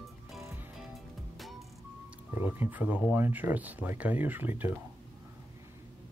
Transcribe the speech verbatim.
We're looking for the Hawaiian shirts, like I usually do.